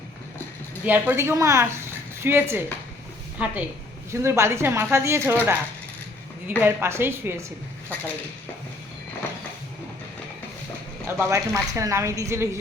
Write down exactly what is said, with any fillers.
দেওয়ার পর দিকে মা শুয়েছে খাটে, সুন্দর বালিশে মাথা দিয়ে ছোটটা দিদিভাইয়ের পাশেই শুয়েছিল সকালে। আর বাবা একটু মাঝখানে নামিয়ে দিয়েছিল